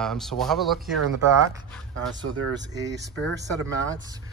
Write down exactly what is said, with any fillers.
Um, so we'll have a look here in the back. Uh, so there's a spare set of mats.